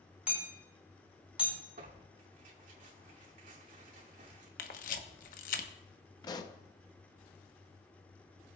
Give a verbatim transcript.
(no speech)